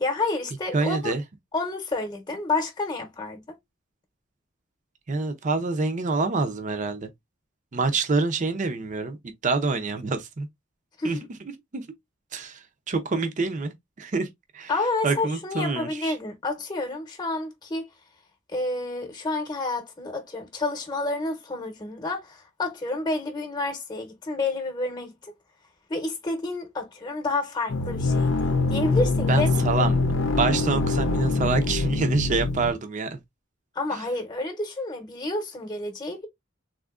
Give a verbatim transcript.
Ya hayır işte Öyle onu de. onu söyledin. Başka ne yapardın? Yani fazla zengin olamazdım herhalde. Maçların şeyini de bilmiyorum. İddia da oynayamazdım. Çok komik değil mi? Ama mesela Aklımı şunu tutamıyormuş. yapabilirdin. Atıyorum şu anki e, şu anki hayatında atıyorum çalışmalarının sonucunda atıyorum belli bir üniversiteye gittin, belli bir bölüme gittin ve istediğin atıyorum daha farklı bir şeydi. Diyebilirsin ki Ben benim salam. Baştan okusam yine salak gibi yine şey yapardım yani. ama hayır öyle düşünme. Biliyorsun geleceği